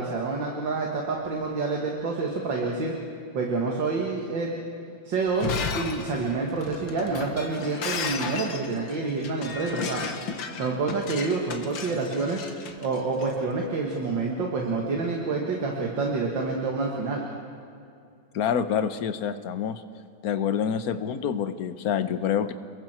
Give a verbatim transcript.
en algunas etapas primordiales del proceso para yo decir, pues yo no soy eh, C dos y salirme del proceso y ya, no va a estar mi cliente ni dinero porque tiene que dirigirme a la empresa, ¿verdad? Son cosas que digo, son consideraciones o, o cuestiones que en su momento pues no tienen en cuenta y que afectan directamente a uno al final. Claro, claro, sí, o sea, estamos de acuerdo en ese punto porque, o sea, yo creo que